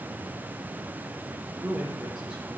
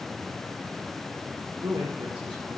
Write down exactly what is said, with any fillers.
You have